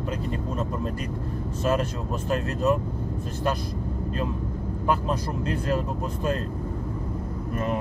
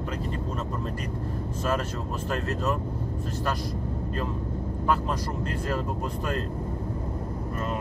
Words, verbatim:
Prekini puna për me ditë, sa herë që po postoj video, se tash jam pak më shumë busy edhe po postoj